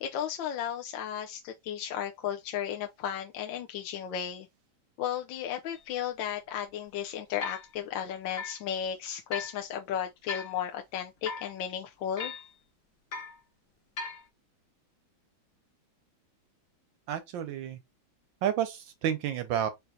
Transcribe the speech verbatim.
It also allows us to teach our culture in a fun and engaging way. Well, do you ever feel that adding these interactive elements makes Christmas abroad feel more authentic and meaningful? Actually, I was thinking about